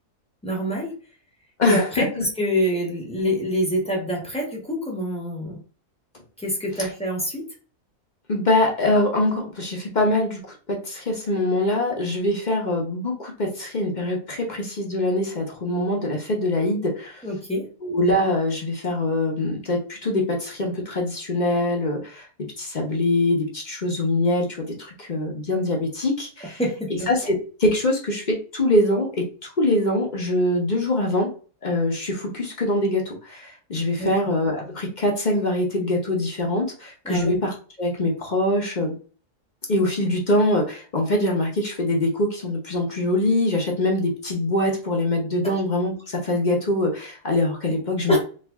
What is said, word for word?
Normal et après parce que les les étapes d'après du coup comment qu'est-ce que tu as fait ensuite? Bah, heu, encore j'ai fait pas mal du coup de pâtisserie à ce moment-là. Je vais faire, heu, beaucoup de pâtisserie à une période très précise de l'année, ça va être au moment de la fête de l'Aïd, OK. où là, heu, je vais faire, hem, ça va être plutôt des pâtisseries un peu traditionnelles, heu, des petits sablés, des petites choses au miel, tu vois? Des trucs, heu, bien diabétiques et ça, D'accord. c'est quelque chose que je fais tous les ans et tous les ans, je deux jours avant, heu, je suis focus que dans des gâteaux. Je vais faire, D'accord. heu, à peu près quatre-cinq variétés de gâteaux différentes que Ah je vais oui. partager avec mes proches, heu et au fil du temps, heu, en fait, j'ai remarqué que je fais des décos qui sont de plus en plus jolies. J'achète même des petites boîtes pour les mettre dedans, vraiment pour que ça fasse gâteau, heu, allez, alors qu'à l'époque, je mett